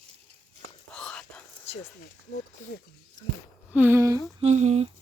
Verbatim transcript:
Багато. Чесно, ну от клубні. Угу, угу.